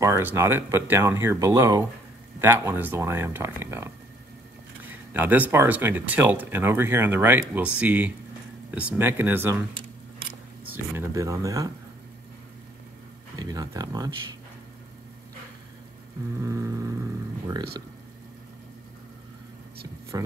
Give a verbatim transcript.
bar is not it, but down here below, that one is the one I am talking about. Now this bar is going to tilt, and over here on the right, we'll see this mechanism. Zoom in a bit on that. Maybe not that much. Mm, where is it? It's in front of